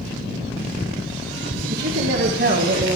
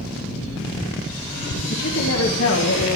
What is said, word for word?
But you can never tell what